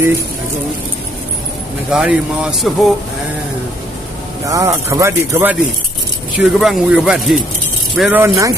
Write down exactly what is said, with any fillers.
ငကားတွေမောစွတ်ဖို့အဲဒါကကပတ်ဒီကပတ်ဒီရွှေကပတ်ငွေကပတ်ဒီဘယ်တော့နန်း